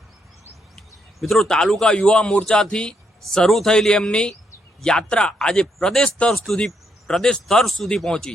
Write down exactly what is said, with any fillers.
મિત્રો, તાલુકા યુવા મોરચાથી શરૂ થયેલી એમની યાત્રા આજે પ્રદેશ સ્તર સુધી પ્રદેશ સ્તર સુધી પહોંચી.